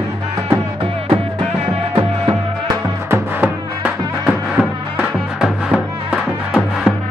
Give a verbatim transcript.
(no speech)